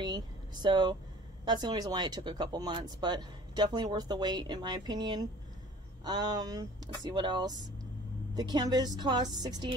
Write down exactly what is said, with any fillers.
So that's the only reason why it took a couple months, but definitely worth the wait in my opinion. Um, let's see what else. The canvas costs sixty-eight